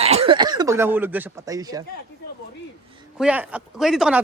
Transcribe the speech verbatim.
Pag nahulog daw siya, patay siya. Kuya, kuya dito ka na.